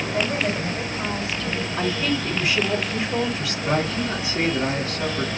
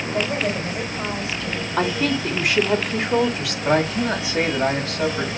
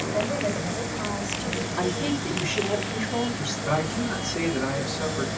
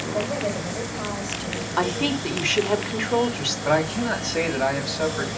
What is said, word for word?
I think that you should have control. Just that I cannot say that I have suffered